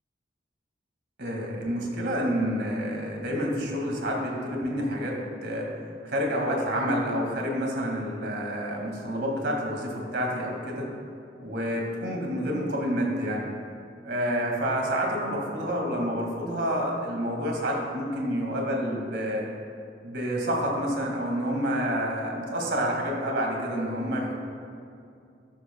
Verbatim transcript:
آآ المشكلة إن آه، دايمًا في الشغل ساعات بيطلب منّي حاجات آه، خارج أوقات العمل أو خارج مثلًا ال آه، المتطلبات بتاعة الوظيفة بتاعتي أو كده، وبتكون من غير مقابل مادي يعني. آآ فساعات أنا بارفضها ولمّا بارفضها الموضوع ساعات ممكن يُقابل ب بسخط مثلًا أو إن هُم بتأثّر على حاجات بقى بعد كده إن هُم